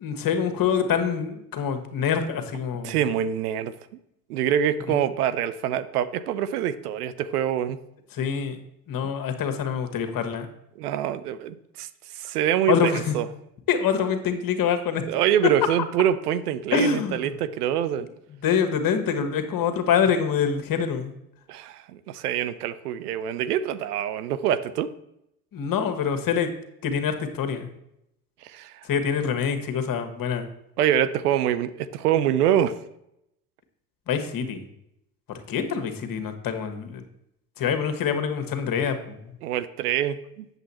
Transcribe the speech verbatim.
En serio, un juego tan como nerd, así como... Sí, muy nerd. Yo creo que es como para real fan. Es para profes de historia este juego, weón. Sí, no, a esta cosa no me gustaría jugarla. No, se ve muy Otro- denso. Otro point and click abajo con esto. Oye, pero son puros point and click en esta lista asquerosa. Day of the Tentacle, es como otro padre como del género. No sé, yo nunca lo jugué, weón. ¿De qué trataba, weón? ¿Lo jugaste tú? No, pero sé le- que tiene harta historia. Sí, tiene remakes y cosas buenas. Oye, pero este juego es muy, este juego es muy nuevo. Vice City. ¿Por qué tal Vice City no está como... en- Si vais a poner un G T A, pone como en San Andreas. O el tres.